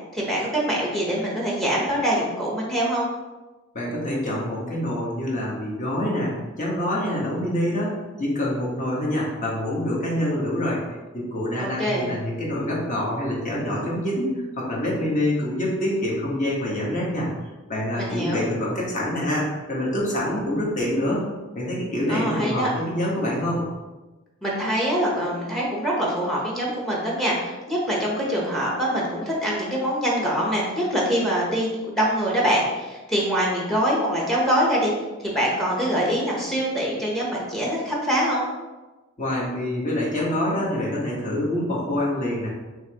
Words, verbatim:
Thì bạn có cái mẹo gì để mình có thể giảm tối đa dụng cụ mang theo hông? Bạn có thể chọn một cái nồi như là mì gói nè, cháo gói hay là nấu mini đó, chỉ cần một nồi thôi nha và muỗng rửa cá nhân là đủ rồi. Dụng cụ đa Ô năng kê. như là những cái nồi gấp gọn hay là chảo nhỏ chống dính hoặc là bếp mini cũng giúp tiết kiệm không gian và giảm rác nha. Bạn, à, Mình chuẩn bị hiểu. thực phẩm cắt sẵn nè ha, rồi mình ướp sẵn cũng rất tiện nữa. Bạn thấy cái kiểu này Ờ, có phù hay hợp đó. với cái nhóm của bạn hông? Mình thấy á là, ờ, mình thấy cũng rất là phù hợp với nhóm của mình đó nha. Nhất là trong cái trường hợp á, mình cũng thích ăn những cái món nhanh gọn nè, nhất là khi mà đi đông người đó bạn. Thì ngoài mì gói hoặc là cháo gói ra đi, thì bạn còn cái gợi ý nào siêu tiện cho nhóm bạn trẻ thích khám phá hông? Ngoài mì với lại cháo gói đó thì bạn có thể thử bún bò khô ăn liền nè.